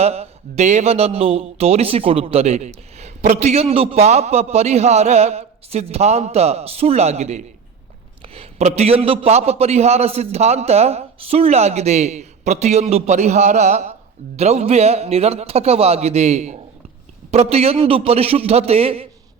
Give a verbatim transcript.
ದೇವನನ್ನು ತೋರಿಸಿಕೊಡುತ್ತದೆ. ಪ್ರತಿಯೊಂದು ಪಾಪ ಪರಿಹಾರ ಸಿದ್ಧಾಂತ ಸುಳ್ಳಾಗಿದೆ. ಪ್ರತಿಯೊಂದು ಪಾಪ ಪರಿಹಾರ ಸಿದ್ಧಾಂತ ಸುಳ್ಳಾಗಿದೆ. ಪ್ರತಿಯೊಂದು ಪರಿಹಾರ ದ್ರವ್ಯ ನಿರರ್ಥಕವಾಗಿದೆ. ಪ್ರತಿಯೊಂದು ಪರಿಶುದ್ಧತೆ